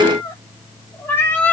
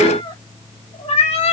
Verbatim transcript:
(no speech)